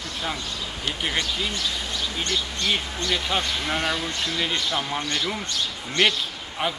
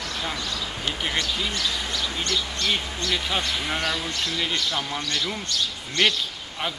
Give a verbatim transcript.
Եկեղեցին իր ունեցած հնարավորությունների սահմաններում մեծ